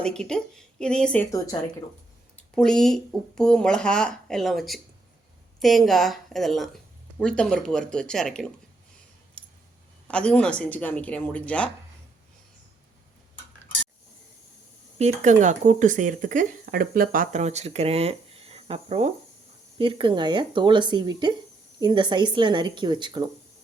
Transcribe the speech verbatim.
வதக்கிட்டு இதையும் சேர்த்து வச்சு அரைக்கணும். புளி, உப்பு, மிளகா எல்லாம் வச்சு, தேங்காய் இதெல்லாம் உளுத்தம்பருப்பு வறுத்து வச்சு அரைக்கணும். அதுவும் நான் செஞ்சு காமிக்கிறேன் முடிஞ்சால். பீர்க்கங்காய் கூட்டு செய்கிறதுக்கு அடுப்பில் பாத்திரம் வச்சுருக்கிறேன். அப்புறம் பீர்க்கங்காயை தோலை சீவிட்டு இந்த சைஸில் நறுக்கி வச்சுக்கணும்.